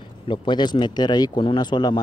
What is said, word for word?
Lo puedes meter ahí con una sola mano.